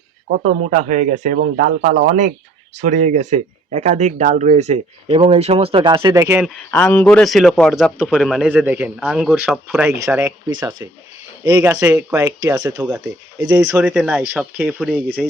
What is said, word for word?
কত মোটা হয়ে গেছে এবং ডালপালা অনেক ছড়িয়ে গেছে, একাধিক ডাল রয়েছে। এবং এই সমস্ত গাছে দেখেন আঙ্গুরে ছিল পর্যাপ্ত পরিমাণে, এই যে দেখেন আঙ্গুর সব ফুরাই গেছে, আর এক পিস আছে। এই গাছে কয়েকটি আছে থোগাতে, এই যে এই ছড়িতে নাই, সব খেয়ে ফুরিয়ে গেছে।